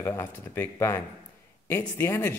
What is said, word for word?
after the Big Bang. It's the energy